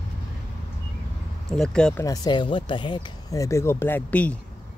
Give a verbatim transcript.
I look up and I said, what the heck? And a big old black bee.